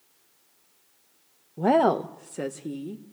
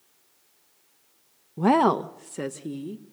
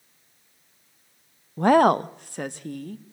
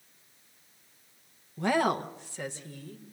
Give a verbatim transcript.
"Well," says he,